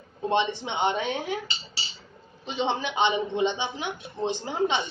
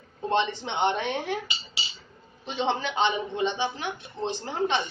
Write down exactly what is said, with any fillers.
उबाल इसमें आ रहे हैं, तो जो हमने आलन घोला था अपना वो इसमें हम डाल